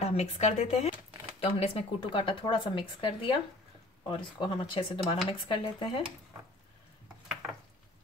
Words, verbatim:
Mix कर देते हैं। तो हमने इसमें कुटू का आटा थोड़ा सा मिक्स कर दिया और इसको हम अच्छे से दोबारा मिक्स कर लेते हैं।